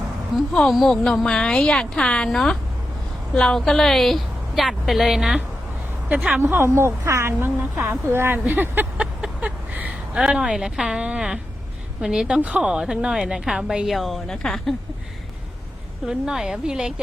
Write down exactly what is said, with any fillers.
ห่อหมกหน่อไม้อยากทานเนาะเราก็เลยจัดไปเลยนะจะทำห่อหมกทานบ้างนะคะเพื่อน เออหน่อยแหละค่ะวันนี้ต้องขอทั้งหน่อยนะคะใบยอนะคะลุ้นหน่อยอ่ะพี่เล็ก